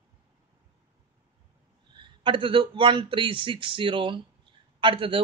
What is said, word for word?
அடுத்தது one three six zero, அடுத்தது